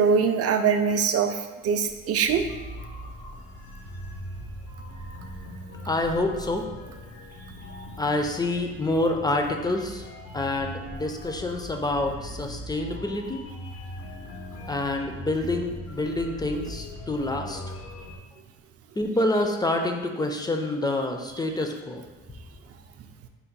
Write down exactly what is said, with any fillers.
growing awareness of this issue? I hope so. I see more articles and discussions about sustainability and building building things to last. People are starting to question the status quo.